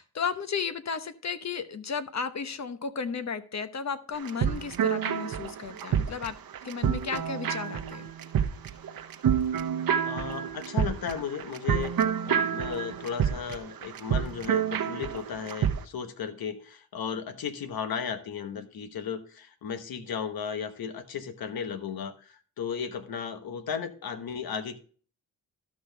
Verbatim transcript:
तो आप मुझे ये बता सकते हैं कि जब आप इस शौक को करने बैठते हैं, तब आपका मन किस तरह का महसूस करता है? मतलब आपके मन में क्या-क्या विचार आते हैं? अ, अच्छा लगता है मुझे मुझे अ, थोड़ा-सा एक मन जो है प्रफुल्लित होता है सोच कर के और अच्छी-अच्छी भावनाएँ आती हैं अंदर कि चलो मैं सीख जाऊँगा या फिर अच्छे से करने लगूँगा। तो एक अपना होता है ना आदमी आगे